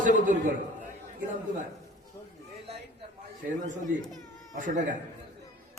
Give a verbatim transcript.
বোতল করো কি নাম তোমার? পাঁচশো টাকা।